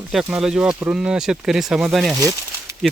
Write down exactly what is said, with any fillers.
Technology वापरून शेतकरी समाधानी आहेत.